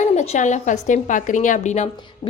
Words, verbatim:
நம்ம சேனலை first time பார்க்குறீங்க அப்படின்னா